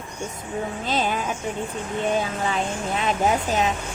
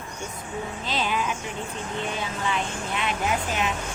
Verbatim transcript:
Sebelumnya ya, atau di video yang lain ya, ada saya